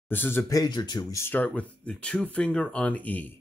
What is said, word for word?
This is a page or two. We start with the two finger on E.